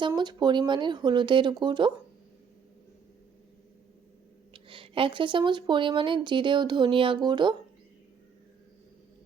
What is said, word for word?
চামচ পরিমাণের হলুদের গুঁড়ো, এক চা চামচ পরিমাণের জিরে ও ধনিয়া গুঁড়ো,